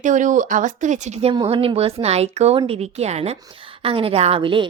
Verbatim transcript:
ഒരു അവസ്ഥ വെച്ചിട്ട് ഞാൻ മോർണിംഗ് പേഴ്സൺ ആയിക്കൊണ്ടിരിക്കുകയാണ്. അങ്ങനെ രാവിലെ